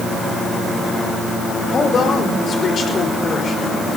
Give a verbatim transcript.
Hold on, screeched old Parrish.